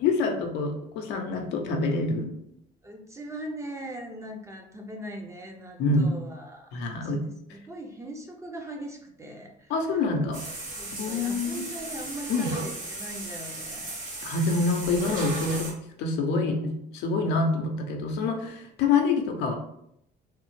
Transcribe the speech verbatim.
ゆうさんとこお子さん納豆食べれる？うちはね、なんか食べないね、納うん。豆は。うあー、ちね、う、すごい変色が激しくて、あ、そうなんだ。そうそう、野菜がね、あんまり食べてくれないんだよね。あ、でもなんか今のそういうの聞くとすごい、すごいなと思ったけど、その玉ねぎとかは？